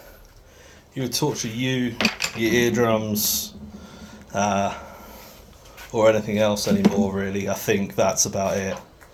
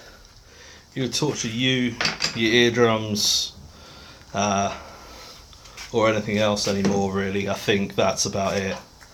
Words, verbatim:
You'll torture you, your eardrums, uh, or anything else anymore really. I think that's about it.